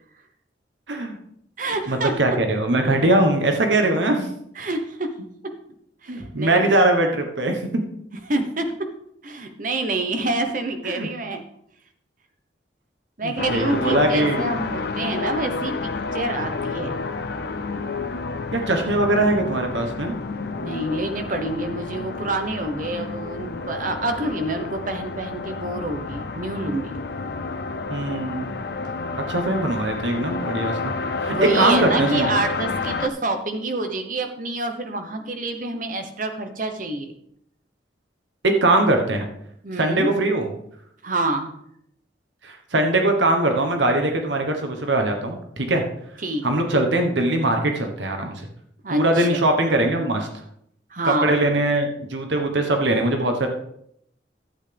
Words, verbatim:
मतलब क्या कह रहे हो, मैं घटिया हूँ ऐसा कह रहे हो हैं? मैं नहीं नहीं जा रहा मैं ट्रिप पे। नहीं नहीं, ऐसे नहीं कह रही मैं। मैं कह रही ये हूँ तो कि बोला कि जैसे हम घूमते हैं ना वैसी पिक्चर आती है। क्या चश्मे वगैरह है क्या तुम्हारे पास में? नहीं, लेने पड़ेंगे मुझे, वो पुराने हो गए अब वो। अखरी मैं उनको पहन पहन के बोर होगी, न्यू लूंगी। हम्म। अच्छा फिर बनवा देते हैं एक ना बढ़िया सा, एक वही काम है ना करते कि हैं। आठ दस की तो शॉपिंग ही हो जाएगी अपनी, और फिर वहां के लिए भी हमें एक्स्ट्रा खर्चा चाहिए। एक काम करते हैं, संडे को हम्म। फ्री हो? हाँ। संडे को एक काम करता हूँ, मैं गाड़ी लेके तुम्हारे घर सुबह सुबह आ जाता हूँ, ठीक है? ठीक हम है। लोग चलते हैं दिल्ली मार्केट, चलते हैं आराम से। पूरा दिन अच्छा। शॉपिंग करेंगे मस्त। कपड़े हाँ। लेने हैं, जूते वूते सब लेने हैं मुझे बहुत सारे।